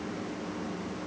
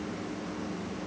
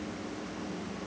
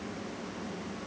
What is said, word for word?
(no speech)